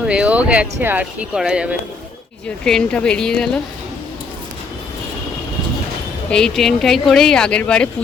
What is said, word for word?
হয়েও গেছে, আর কি করা যাবে। ট্রেনটা বেরিয়ে গেল, এই ট্রেনটাই করেই আগের বারে